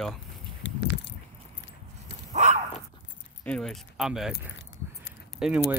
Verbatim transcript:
y'all. Anyways, I'm back. Anyway.